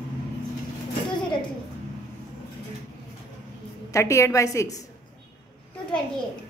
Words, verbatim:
two hundred three. thirty-eight by six. two hundred twenty-eight.